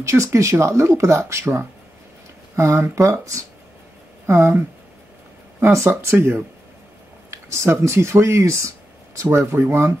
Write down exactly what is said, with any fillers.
Just gives you that little bit extra. Um, but um, that's up to you. seventy-threes to everyone.